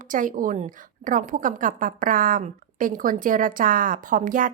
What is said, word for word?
ใจอุ่นรองผู้กำกับปราบปรามเป็นคนเจรจาพร้อมญาติ